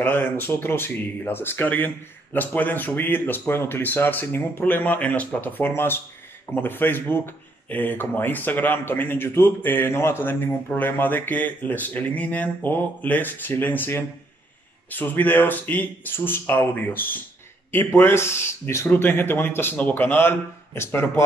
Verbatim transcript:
de nosotros y las descarguen, las pueden subir, las pueden utilizar sin ningún problema en las plataformas como de Facebook, eh, como a Instagram, también en YouTube. Eh, no van a tener ningún problema de que les eliminen o les silencien sus videos y sus audios. Y pues disfruten, gente bonita, este nuevo canal. Espero puedan